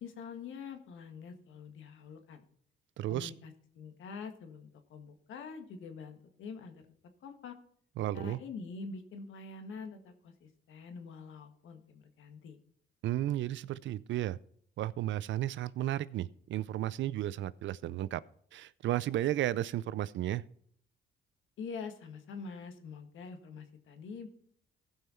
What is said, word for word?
Misalnya pelanggan selalu dihahulukan. Terus, Komunikasi singkat sebelum toko buka juga bantu tim agar tetap kompak. Cara lalu? ini bikin pelayanan tetap konsisten walaupun tim berganti. Hmm, jadi seperti itu ya. Wah, pembahasannya sangat menarik nih. Informasinya juga sangat jelas dan lengkap. Terima kasih banyak ya atas informasinya. Iya, sama-sama. Semoga informasi tadi